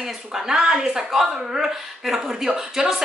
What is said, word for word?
en su canal y esa cosa, pero por Dios, yo no sé